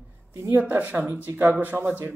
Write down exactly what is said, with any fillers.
তিনিও তার স্বামী চিকাগো সমাজের